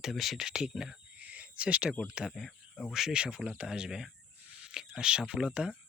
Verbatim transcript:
করতে হবে সেটা ঠিক না, চেষ্টা করতে হবে, অবশ্যই সফলতা আসবে। আর সফলতা